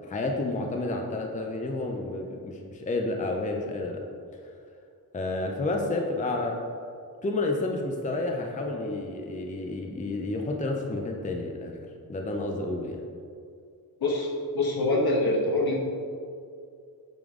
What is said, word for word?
حياته معتمدة على التلاتة آلاف جنيه، هو م- مش مش قايل لأ أو هي مش قايلة لأ. آه، فبس هي بتبقى طول ما الإنسان مش مستريح هيحاول ي- ي- ي- يحط نفسه في مكان تاني من الآخر. ده ده أنا قصدي أقوله يعني. بص بص هو انت الارتباط